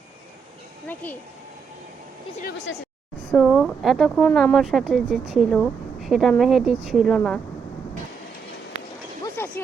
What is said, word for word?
নাকি কিছু বুঝতেছি। সো এতক্ষণ আমার সাথে যে ছিল সেটা মেহেদি ছিল না।